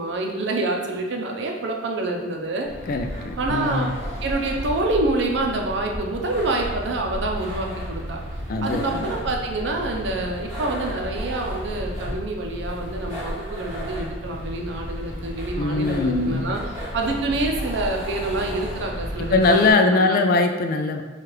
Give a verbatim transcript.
இல்லையான்னு சொல்லிட்டு நிறைய குழப்பங்கள் இருந்தது. ஆனா என்னுடைய தோழி மூலியமா அந்த வாய்ப்பு முதல் வாய்ப்பு வந்து அவ தான் உருவாக்கி கொடுத்தா. அதுக்கப்புறம் பாத்தீங்கன்னா இந்த இப்ப வந்து நிறைய வந்து கணினி வழியா வந்து நம்ம வகுப்புகள் வந்து எடுக்கலாம் வெளிநாடுகளுக்கு வெளி மாநிலங்களுக்குலாம் அதுக்குன்னே சில பேரெல்லாம் இருக்கிறாங்க. இப்ப நல்ல அதனால வாய்ப்பு நல்ல